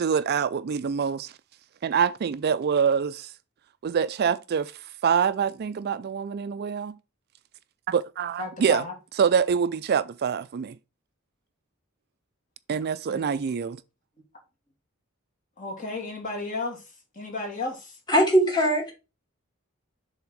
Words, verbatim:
stood out with me the most. And I think that was, was that chapter five, I think, about the woman in the well? But yeah, so that it would be chapter five for me. And that's, and I yield. Okay, anybody else? Anybody else? I concur.